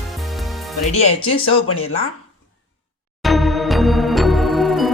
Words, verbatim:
Ready ஆயிடுச்சு, serve பண்ணிடலாம்.